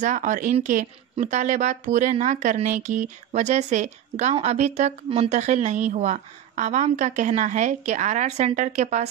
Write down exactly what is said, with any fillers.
और इनके मुतालबात पूरे ना करने की वजह से गांव अभी तक मुंतकिल नहीं हुआ। आवाम का कहना है कि आर आर सेंटर के पास